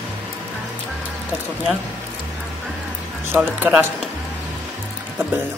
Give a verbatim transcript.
Teksturnya solid, keras, tebal.